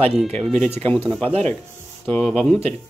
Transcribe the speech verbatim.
сладенькое вы берете кому-то на подарок, то вовнутрь